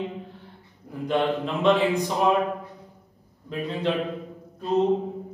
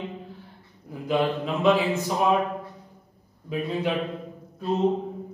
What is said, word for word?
the number insert between the two